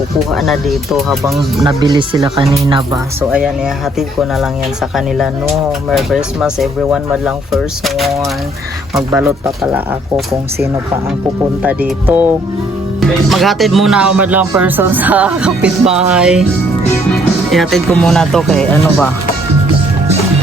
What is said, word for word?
Kukuha na dito habang nabili sila kanina ba. So ayan, ihahatid ko na lang yan sa kanila. No, Merry Christmas everyone, madlang first one. Magbalot pa pala ako kung sino pa ang pupunta dito. Maghatid muna ako madlang person sa kapitbahay. Ihatid ko muna to kay ano ba,